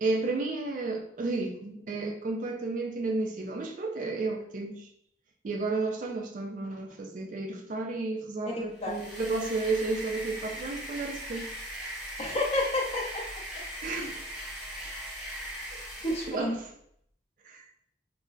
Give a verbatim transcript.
É, para mim é ridículo, é completamente inadmissível. Mas pronto, é, é o que temos. E agora já está, já está, não há nada a fazer. É ir votar e rezar É para tipo, tá. que da próxima vez a gente daqui a quatro anos foi hora seguinte. Mas pronto.